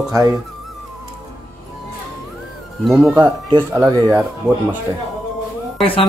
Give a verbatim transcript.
खाए। मोमो का टेस्ट अलग है यार, बहुत मस्त है।